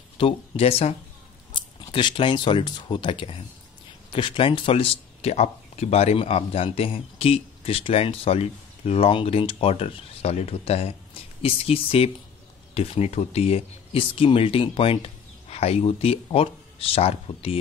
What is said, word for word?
तो जैसा crystalline solids होता क्या है, क्रिस्टलाइन सॉलिड्स के आप के बारे में आप जानते हैं कि crystalline solid long range order solid होता है, इसकी शेप डिफिनिट होती है, इसकी मेल्टिंग पॉइंट हाई होती है और शार्प होती है।